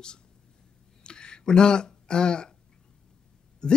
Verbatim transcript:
Well, now, uh,